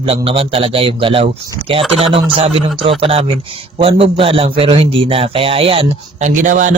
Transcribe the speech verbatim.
lang naman talaga yung galaw. Kaya tinanong, sabi ng tropa namin, one move nga lang pero hindi na. Kaya ayan, ang ginawa